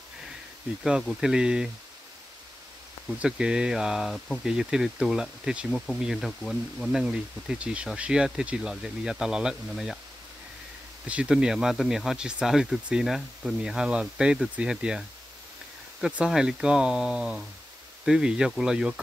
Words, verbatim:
vì có cũng thế li cũng cho cái à phong cái như thế li tu là thế chỉ một phong viên thôi cũng vẫn năng li cũng thế chỉ sò xía thế chỉ lọ dệt li ya ta lọ lợ nó này ạ thế chỉตัวเนี่ยมาตัวเนี่ยhọ chỉ xả li tu gìนะตัวเนี่ยhọ lọ tê tu gì hết tiệtก็สหายliก็tứ vị giờ cũng là